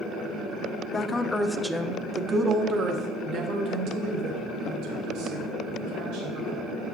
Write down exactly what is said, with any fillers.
Back on Earth, Jim, the good old Earth, never can to leave it until you see.